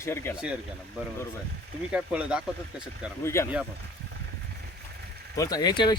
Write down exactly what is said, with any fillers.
Share केला share केला बरोबर बरोबर. तुम्ही काय फळं दाखवतात का शेतकऱ्यांना? या पण फळचा याच्यापेक्षा